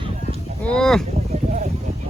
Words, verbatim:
โอ้